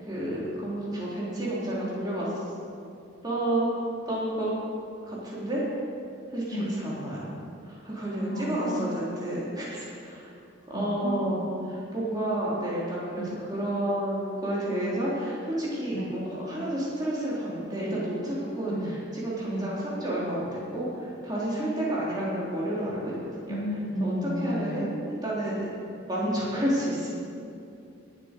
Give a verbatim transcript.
그 거기서 뭐 벤치 공장을 돌려봤었던 것 같은데 사실 기억이 잘 안 나요. 아 그걸 내가 찍어 놨어야 되는데 어 뭔가 네 일단 그래서 그런 거에 대해서 솔직히 네. 뭔가 하나도 스트레스를 받는데 일단 노트북은 지금 당장 산 지 얼마 안 됐고 다시 살 때가 아니라는 걸 머리로는 알고 있거든요. 그래서 어떻게 하면은 일단은 만족할 수 있을